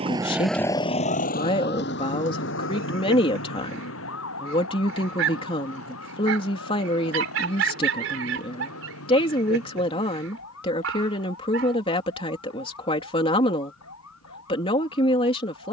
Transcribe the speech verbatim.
and shaking. My old bowels have creaked many a time. And what do you think will become of the flimsy finery that you stick up in the air?" Days and weeks went on. There appeared an improvement of appetite that was quite phenomenal, but no accumulation of flesh.